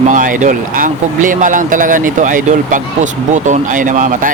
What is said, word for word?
mga idol. Ang problema lang talaga nito idol, pag push button ay namamatay.